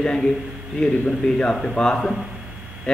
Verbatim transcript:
जाएंगे तो ये रिबन पेज आपके पास